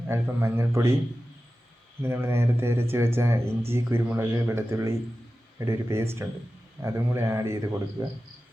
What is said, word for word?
അല്പം മഞ്ഞൾപ്പൊടി, പിന്നെ നമ്മൾ നേരത്തെ അരച്ച് വെച്ച ഇഞ്ചി, കുരുമുളക്, വെളുത്തുള്ളിയുടെ ഒരു പേസ്റ്റ് ഉണ്ട്, അതും കൂടെ ആഡ് ചെയ്ത് കൊടുക്കുക.